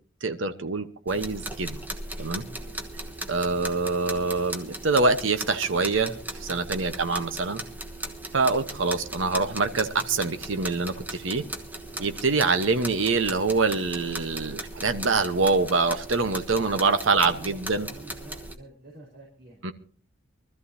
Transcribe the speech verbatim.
تقدر تقول كويس جدًا، تمام؟ آآ ابتدى وقتي يفتح شوية في سَنة تانية جامعة مثلًا، فقُلت خلاص أنا هاروح مركز أحسن بكتير من اللي أنا كنت فيه، يبتدي يعلّمني إيه، اللي هو الحاجات بقى الواو بقى، رُحت لهم قُلت لهم أنا باعرف ألعب جدًا. إمم.